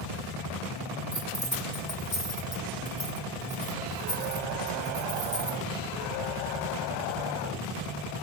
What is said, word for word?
(no speech)